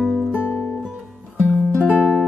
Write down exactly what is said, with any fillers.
(no speech)